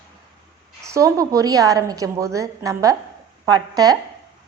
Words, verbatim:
சோம்பு பொரிய ஆரம்பிக்கும் போது நம்ம பட்டை,